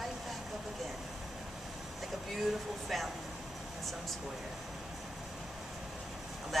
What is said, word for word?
right back up again, like a beautiful fountain in some square.